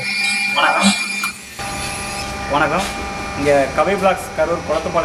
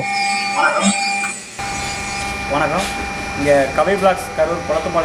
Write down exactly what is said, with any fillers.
வணக்கம் வணக்கம் இங்கே கவை பிளாக்ஸ் கரூர் குளத்துப்பாளையம்